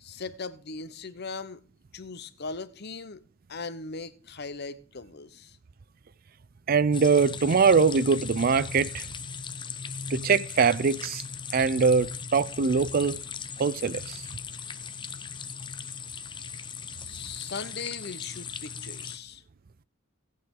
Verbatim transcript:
Set up the Instagram, choose color theme, and make highlight covers. And uh, tomorrow we go to the market to check fabrics and uh, talk to local wholesalers. Sunday we'll shoot pictures.